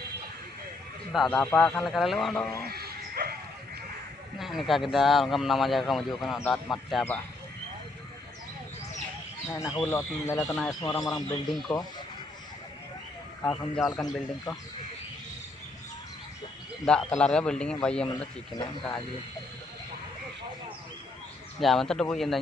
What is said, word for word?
दा apa kan lekar lewa do. Nah ini kita ngam nama jaga maju kana dat mat apa. Nah nak ulot mela kana semua orang-orang building ko. Kasam jalan building ko. Da talarnya buildingnya bayi yang mana cikin yang kaji. Jangan terdebu yang